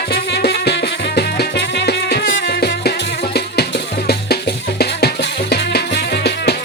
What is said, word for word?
(no speech)